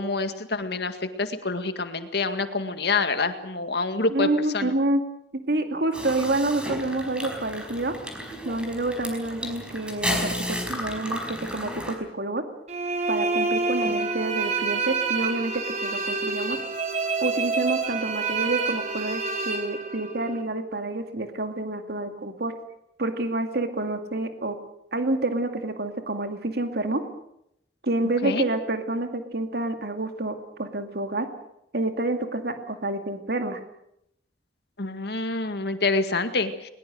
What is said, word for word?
cómo esto también afecta psicológicamente a una comunidad, ¿verdad? Como a un grupo de Mm, personas. ujú. Sí, justo, igual nosotros vemos algo parecido, donde luego también nos dicen que los arquitectos no vemos gente como tipo psicólogos para cumplir con las necesidades de los clientes y obviamente que pues lo construyamos, utilicemos tanto materiales como colores que les sean amigables para ellos y les causen una zona de confort, porque igual se le conoce, o hay un término que se le conoce como edificio enfermo, que en vez Ok, de que las personas se sientan a gusto pues en su hogar, el estar en su casa, o sea, les enferma. mm, interesante.